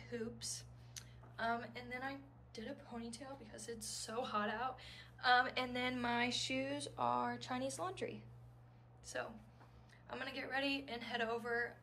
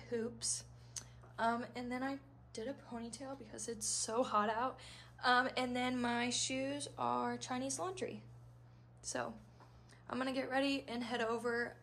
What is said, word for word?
hoops. Um, and then I did a ponytail because it's so hot out. Um, and then my shoes are Chinese laundry. So I'm gonna get ready and head over.